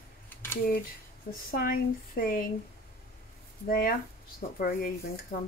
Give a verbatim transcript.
did the same thing there. It's not very even because I'm